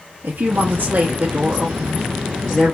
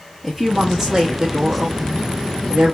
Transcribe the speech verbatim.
A few moments later, the door opened. There